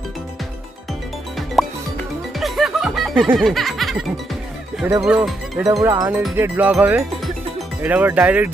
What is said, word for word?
এটা পুরো এটা পুরো আনএডিটেড ব্লগ হবে, এটা পুরো ডাইরেক্ট